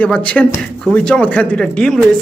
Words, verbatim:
পাচ্ছেন খুবই চমৎকার দুইটা ডিম রয়েছে।